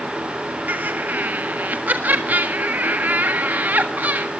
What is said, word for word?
(no speech)